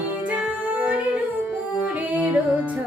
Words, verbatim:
জলের উপরে রোজ